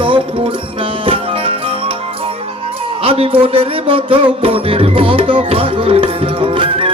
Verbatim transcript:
আমি মনের মতো মনের মতো পাগল দিলাম।